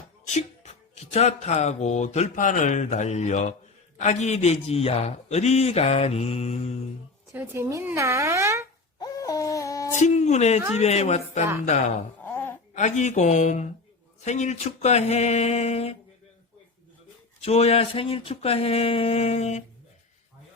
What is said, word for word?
기차 타고 들판을 달려 아기 돼지야 어디 가니? 저 재밌나? 친구네 아, 집에 재밌어. 왔단다. 아기곰 생일 축하해. 조야 생일 축하해.